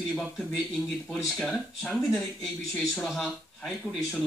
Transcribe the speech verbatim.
তিনি বক্তব্যে ইঙ্গিত পরিষ্কার, সাংবিধানিক এই বিষয়ে সুরাহা হাইকোর্টের